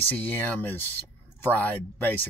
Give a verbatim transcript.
C M is fried basically.